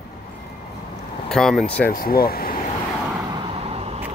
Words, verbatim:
a common sense look.